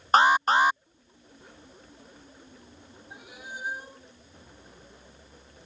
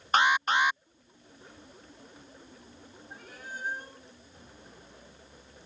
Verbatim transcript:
(no speech)